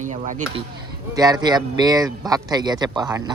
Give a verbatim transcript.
અહીંયા વાગી હતી ત્યારથી આ બે ભાગ થઈ ગયા છે પહાડના.